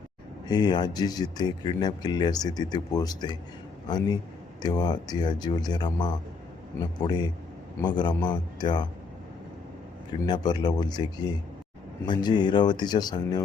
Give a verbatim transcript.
ही आजी जिथे किडनॅप केलेली असते तिथे पोहोचते आणि तेव्हा ती आजी बोलते रमा न पुढे. मग रमा त्या किडनॅपरला बोलते की म्हणजे इरावतीच्या सांगण्यावर